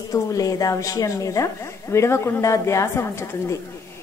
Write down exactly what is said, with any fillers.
వస్తువు లేదా విషయం మీద విడవకుండా ధ్యాస ఉంచుతుంది.